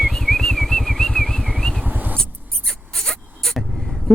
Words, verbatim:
(no speech)